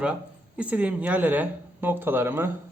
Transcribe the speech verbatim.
Sonra istediğim yerlere noktalarımı